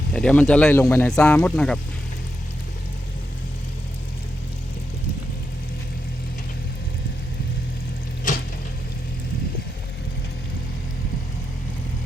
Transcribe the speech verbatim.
แต่เดี๋ยวมันจะไหลลงไปในทรายหมดนะครับ